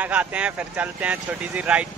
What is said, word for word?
खाते हैं फिर चलते हैं छोटी सी राइड।